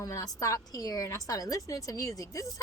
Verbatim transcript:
And I stopped here and I started listening to music. This is